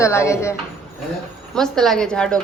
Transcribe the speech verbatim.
લાગે છે, મસ્ત લાગે છે. હાડો